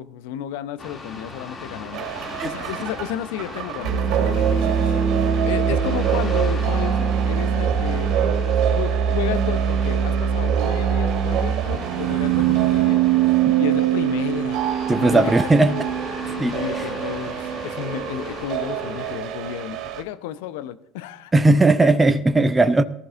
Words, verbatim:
Pues uno gana, se lo tenía solamente ganando. Es, es, es una siguiente es, es como cuando juegas con el que has pasado y es el primero. Siempre es la primera. Sí. Es un es como de los que oiga, comienza a jugarlo. Galo.